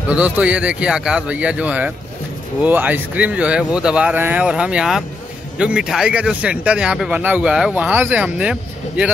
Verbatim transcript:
तो दोस्तों ये देखिए आकाश भैया जो है वो आइसक्रीम जो है वो दबा रहे हैं और हम यहाँ जो मिठाई का जो सेंटर यहाँ पे बना हुआ है वहाँ से हमने ये